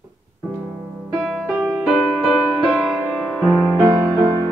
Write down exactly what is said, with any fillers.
(no speech)